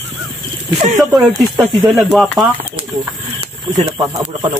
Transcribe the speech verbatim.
Gusto ko ng artista si Donna, gwapa. Oo. Usa na pa, abo na pa na